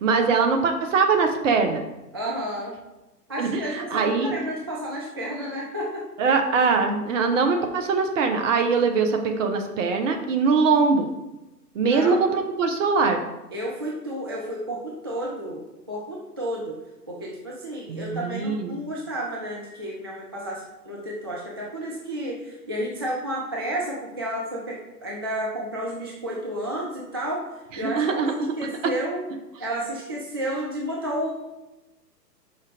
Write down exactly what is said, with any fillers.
Mas ela não passava nas perna. Aham. As crianças são Aí doidas de passar nas perna, né. hã, hã, ela não me passou nas perna. Aí eu levei o sapecão nas perna e no lombo, mesmo Não. com protetor solar. Eu fui tu eu fui corpo todo, corpo todo, porque, tipo assim, eu também não não Ih. gostava, né, de que minha mãe passasse protetor, acho que até por isso que e a gente saiu com a pressa, porque ela foi pe ainda comprar os biscoito antes e tal, e eu acho que ela se esqueceu ela se esqueceu de botar o